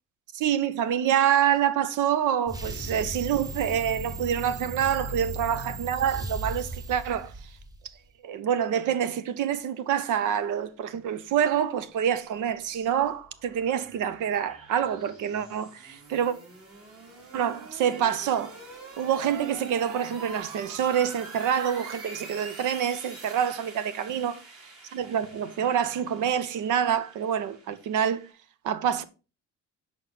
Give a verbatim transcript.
Sí, mi familia la pasó pues eh, sin luz, eh, no pudieron hacer nada, no pudieron trabajar nada. Lo malo es que, claro, eh, bueno, depende, si tú tienes en tu casa, los, por ejemplo, el fuego, pues podías comer, si no, te tenías que ir a hacer a- algo, porque no, pero bueno, se pasó. Hubo gente que se quedó, por ejemplo, en ascensores, encerrado, hubo gente que se quedó en trenes, encerrados a mitad de camino, ¿sabes? Durante doce horas sin comer, sin nada, pero bueno, al final ha pasado.